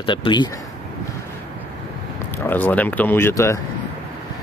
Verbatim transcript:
teplý, ale vzhledem k tomu, že to je